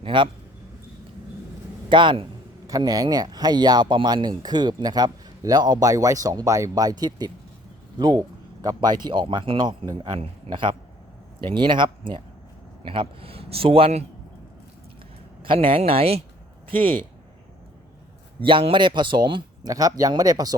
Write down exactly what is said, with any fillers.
นะครับก้านแขนงเนี่ยให้ยาวประมาณหนึ่งคืบนะครับแล้วเอาใบไว้สองใบใบที่ติดลูกกับใบที่ออกมาข้างนอกหนึ่งอันนะครับอย่างนี้นะครับเนี่ยนะครับส่วนแขนงไหนที่ยังไม่ได้ผสมนะครับยังไม่ได้ผสม